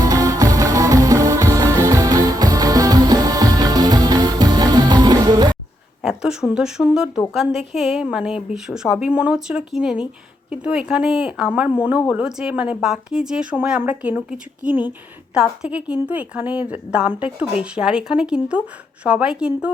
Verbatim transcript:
এত সুন্দর সুন্দর দোকান দেখে মানে বিশ্ব সবই মনে হচ্ছিল কিনে নিই, কিন্তু এখানে আমার মনে হলো যে মানে বাকি যে সময় আমরা কোনো কিছু কিনি তার থেকে কিন্তু এখানের দামটা একটু বেশি। আর এখানে কিন্তু সবাই কিন্তু